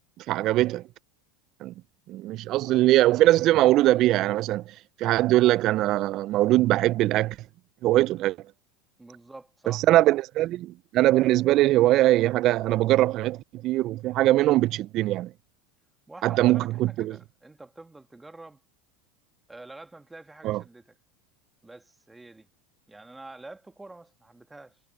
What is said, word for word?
فعجبتك. مش قصدي اللي هي، وفي ناس بتبقى مولودة بيها، يعني مثلا في حد يقول لك أنا مولود بحب الأكل، هوايته الأكل. بالظبط بس صح. أنا بالنسبة لي أنا بالنسبة لي الهواية هي حاجة أنا بجرب حاجات كتير، وفي حاجة منهم بتشدني يعني. واحلى حتى حاجة ممكن في كنت كده، انت بتفضل تجرب آه، لغاية ما بتلاقي في حاجة اه شدتك. بس هي دي. يعني انا لعبت كورة مثلا ما حبيتهاش،